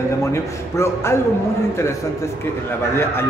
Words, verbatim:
el demonio. Pero algo muy interesante es que en la abadía hay